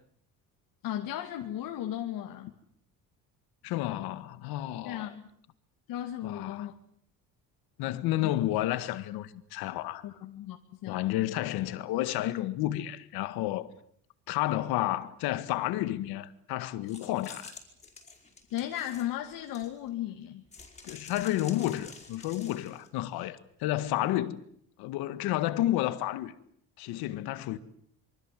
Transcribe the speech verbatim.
啊，雕是哺乳动物啊。是吗？对哦，啊，雕是哺乳动哇，物。那那那我来想一些东西，你猜好啊？好哇，你像真是太神奇了！我想一种物品，然后它的话在法律里面它属于矿产，等一下，什么是一种物品？它是一种物质，我说物质吧更好一点。它在法律，呃不，至少在中国的法律体系里面，它属于